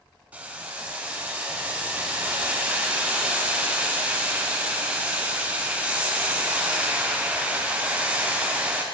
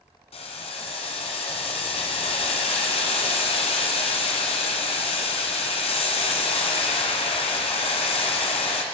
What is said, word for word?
(no speech)